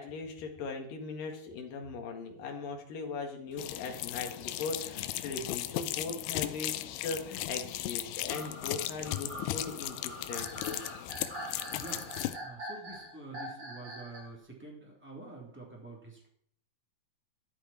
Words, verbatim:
at least twenty minutes in the morning. I mostly watch news at night before sleeping. So both habits uh, exist and both are useful in different ways. Yeah. Uh, so this uh, this was a second hour talk about history